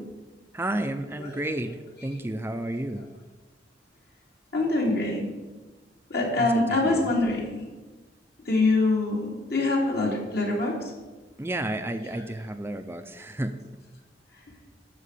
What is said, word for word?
Hi, I'm, I'm great. Thank you. How are you? I'm doing great. But That's good um, to I was hear. wondering, do you do you have a letter, letterbox? Yeah, I, I, I do have Letterboxd.